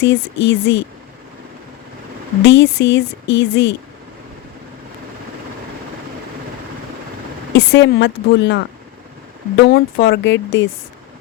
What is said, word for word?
is easy. This is easy. इसे मत भूलना. Don't forget this.